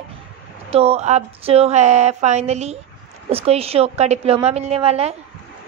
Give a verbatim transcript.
तो अब जो है फाइनली उसको इस शौक का डिप्लोमा मिलने वाला है।